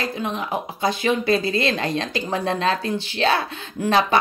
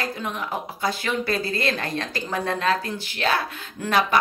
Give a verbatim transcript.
Ito ng okasyon, pwede rin. Ayan, tikman na natin siya. Napaka